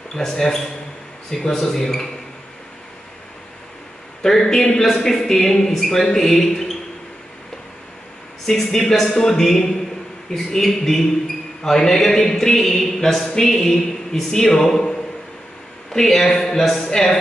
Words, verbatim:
plus f is equals to zero. thirteen plus fifteen is twenty-eight. six d plus two d is eight d. Okay, negative three e plus three e is zero. three f plus f